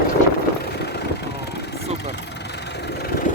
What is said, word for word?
Супер.